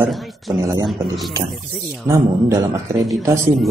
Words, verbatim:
penilaian pendidikan. Namun dalam akreditasi